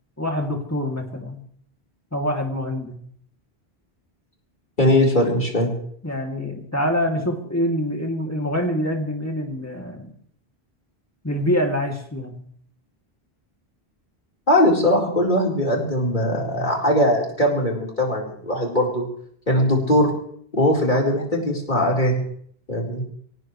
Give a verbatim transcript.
واحد دكتور مثلا، أو واحد مهندس. يعني ايه الفرق؟ مش فاهم. يعني تعالى نشوف إيه ال- إيه المغني بيقدم إيه لل- للبيئة اللي عايش فيها. عادي بصراحة، كل واحد بيقدم آه، حاجة تكمل المجتمع. يعني الواحد برضو كان الدكتور وهو في العادة محتاج يسمع أغاني، فاهمني؟